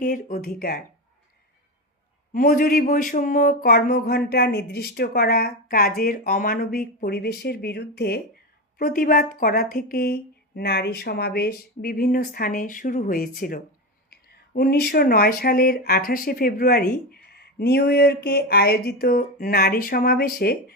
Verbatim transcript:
এর অধিকার। মজুরি বৈষম্য, কর্মঘণ্টা নির্দিষ্ট করা, কাজের অমানবিক পরিবেশের বিরুদ্ধে প্রতিবাদ করা থেকেই নারী সমাবেশ বিভিন্ন স্থানে শুরু হয়েছিল। উনিশশো নয় সালের আঠাশে ফেব্রুয়ারি নিউ ইয়র্কে আয়োজিত নারী সমাবেশে